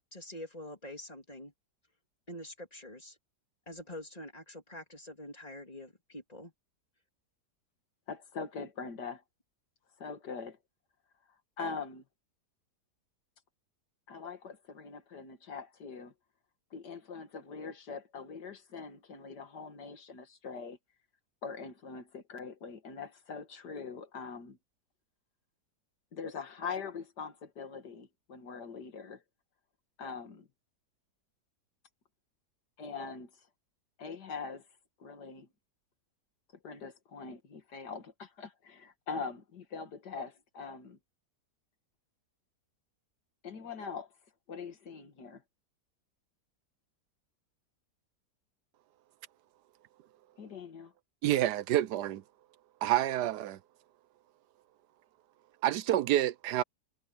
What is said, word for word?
to see if we'll obey something in the scriptures as opposed to an actual practice of the entirety of people. That's so good, Brenda. So good. Um, I like what Serena put in the chat too. The influence of leadership. A leader's sin can lead a whole nation astray or influence it greatly. And that's so true. Um, there's a higher responsibility when we're a leader. Um, and Ahaz really, to Brenda's point, he failed. um, he failed the test. Um, anyone else? What are you seeing here? Hey, Daniel. Yeah, good morning. I uh I just don't get how